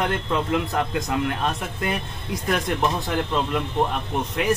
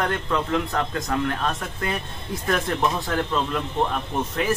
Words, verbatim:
सारे प्रॉब्लम्स आपके सामने आ सकते हैं। इस तरह से बहुत सारे प्रॉब्लम को आपको फेस